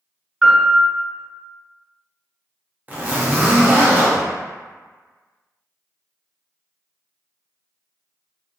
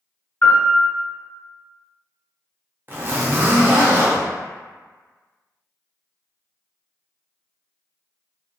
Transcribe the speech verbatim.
(no speech)